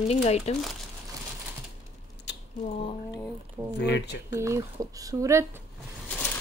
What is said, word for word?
Trending item. वाह बहुत ही खूबसूरत